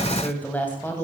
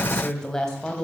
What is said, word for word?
the last bundle.